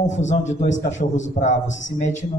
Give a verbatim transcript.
confusão de dois cachorros bravos, se mete no